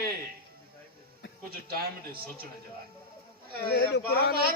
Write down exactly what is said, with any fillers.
कुछ टाइम दे सोचने जरा